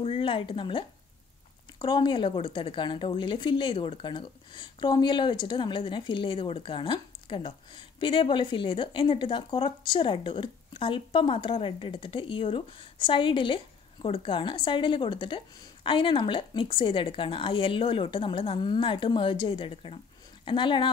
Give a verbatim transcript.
ഫുള്ളായിട്ട് നമ്മൾ Chrome yellow കൊടുത്തെടുക്കുകയാണ് കേട്ടോ. ഉള്ളിൽ ഫില്ല് ചെയ്ത് കൊടുക്കുകയാണ്. ക്രോം യെല്ലോ വെച്ചിട്ട് നമ്മളിതിനെ ഫില്ല് ചെയ്ത് കൊടുക്കുകയാണ്. കണ്ടോ? അപ്പോൾ ഇതേപോലെ ഫില്ല് ചെയ്ത് എന്നിട്ട് ഇതാ കുറച്ച് റെഡ്, ഒരു അല്പം മാത്രം റെഡ് എടുത്തിട്ട് ഈ ഒരു സൈഡിൽ കൊടുക്കുകയാണ്. സൈഡിൽ കൊടുത്തിട്ട് അതിനെ നമ്മൾ മിക്സ് ചെയ്തെടുക്കുകയാണ്. ആ യെല്ലോയിലോട്ട് നമ്മൾ നന്നായിട്ട് മേർജ് ചെയ്തെടുക്കണം. എന്നാലാണ്